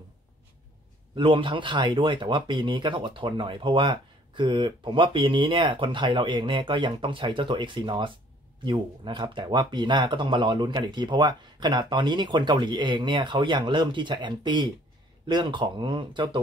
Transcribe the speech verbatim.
รวมทั้งไทยด้วยแต่ว่าปีนี้ก็ต้องอดทนหน่อยเพราะว่าคือผมว่าปีนี้เนี่ยคนไทยเราเองเนี่ยก็ยังต้องใช้เจ้าตัว Exynos อยู่นะครับแต่ว่าปีหน้าก็ต้องมารอลุ้นกันอีกทีเพราะว่าขนาดตอนนี้นี่คนเกาหลีเองเนี่ยเขายังเริ่มที่จะแอนตี้เรื่องของเจ้าตัว